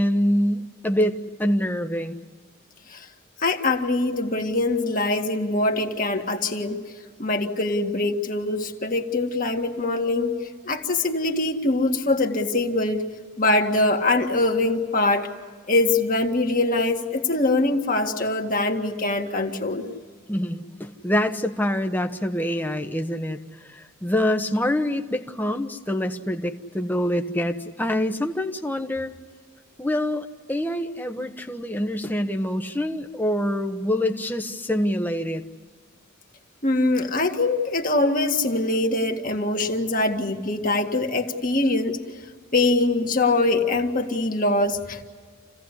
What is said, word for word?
and a bit unnerving. I agree, the brilliance lies in what it can achieve medical breakthroughs, predictive climate modeling, accessibility tools for the disabled. But the unnerving part is when we realize it's a learning faster than we can control. Mhm. That's the paradox of A I, isn't it? The smarter it becomes, the less predictable it gets. I sometimes wonder, will A I ever truly understand emotion or will it just simulate it? Hmm, I think it always simulated emotions are deeply tied to the experience, pain, joy, empathy, loss.